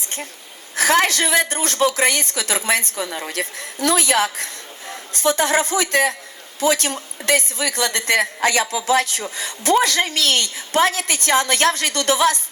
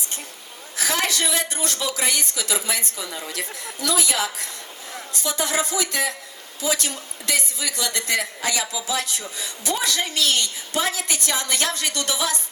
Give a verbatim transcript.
Хай живе дружба українського і туркменського народів. Ну як? Сфотографуйте, потім десь викладете, а я побачу. Боже мій, пані Тетяно, я вже йду до вас.